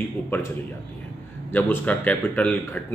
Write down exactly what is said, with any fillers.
ऊपर चली जाती है। जब उसका कैपिटल घटना